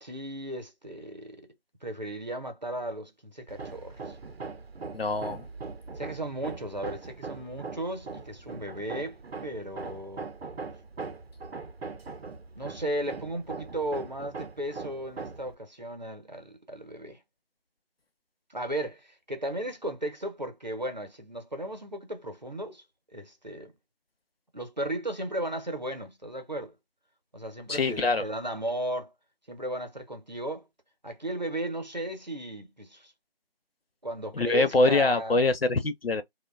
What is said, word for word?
Sí, este, preferiría matar a los quince cachorros. No. Sé que son muchos, a ver, sé que son muchos y que es un bebé, pero... No sé, le pongo un poquito más de peso en esta ocasión al, al, al bebé. A ver, que también es contexto porque, bueno, si nos ponemos un poquito profundos, este, los perritos siempre van a ser buenos, ¿estás de acuerdo? O sea, siempre sí, te, claro. te dan amor, siempre van a estar contigo. Aquí el bebé, no sé si, pues, cuando el crezca, bebé podría, podría ser Hitler.